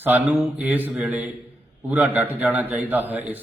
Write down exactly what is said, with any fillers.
ਸਾਨੂੰ ਇਸ ਵੇਲੇ ਪੂਰਾ ਡਟ ਜਾਣਾ ਚਾਹੀਦਾ ਹੈ ਇਸ